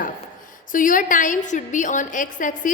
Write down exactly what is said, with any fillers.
So your time should be on x-axis